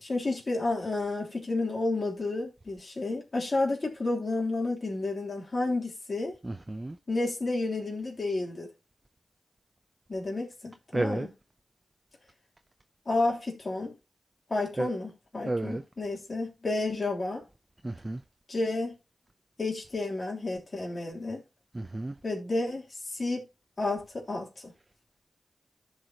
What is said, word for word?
Şimdi hiçbir a- e, fikrimin olmadığı bir şey. Aşağıdaki programlama dillerinden hangisi Hı hı. nesne yönelimli değildir? Ne demekse? Tamam Evet. mı? A. Python. Python E- mu? Python. Evet. Neyse. B. Java. Hı hı. C. H T M L, H T M L Hı hı. ve D. C altı altı.